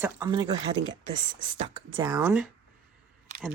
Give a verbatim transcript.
So I'm going to go ahead and get this stuck down.